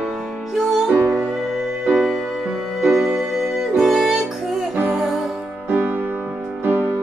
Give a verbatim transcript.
(no speech)